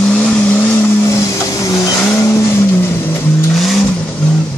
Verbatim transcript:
(no speech)